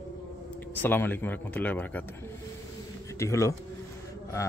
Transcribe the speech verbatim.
আসসালামু আলাইকুম রহমতুল্লাহি ওয়া বারাকাতুহু। এটি হলো